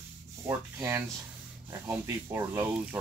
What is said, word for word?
quart cans at Home Depot or Lowe's or